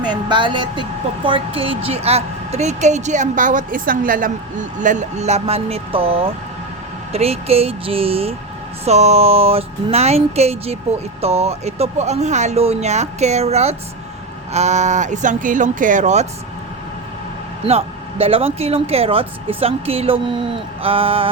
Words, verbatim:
Bale, tigpo four kilograms, ah, three kilograms ang bawat isang lalam, lal, laman nito. three kilograms. So, nine kilograms po ito. Ito po ang halo niya. Carrots, ah, isang kilong carrots. No, dalawang kilong carrots, isang kilong, ah,